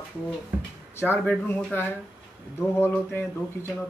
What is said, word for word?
आपको चार बेडरूम होता है, दो हॉल होते हैं, दो किचन होते हैं।